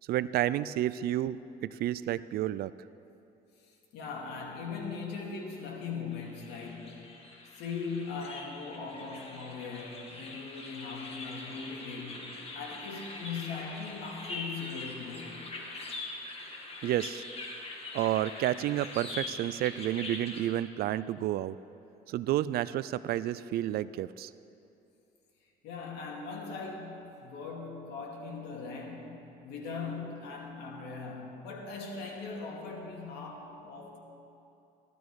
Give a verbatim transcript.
So when timing saves you, it feels like pure luck. Yeah, and even nature gives lucky moments like seeing a rainbow out of nowhere, making me happy a gloomy day, and it's instantly a feels very good. Yes, or catching a perfect sunset when you didn't even plan to go out. So those natural surprises feel like gifts. Yeah, and once I got caught in the rain without an umbrella, but a stranger offered me half of